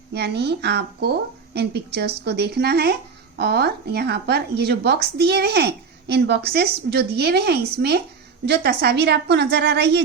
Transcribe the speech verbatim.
यानी आपको इन पिक्चर्स को देखना है और यहाँ पर ये जो बॉक्स दिए हुए हैं, इन बॉक्सेस जो दिए हुए हैं इसमें जो तस्वीर आपको नजर आ रही है